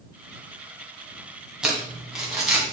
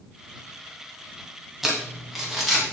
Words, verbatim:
(no speech)